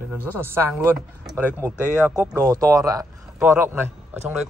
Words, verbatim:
Nó rất là sang luôn. Ở đây có một cái cốp đồ to rã, to rộng này. Ở trong đây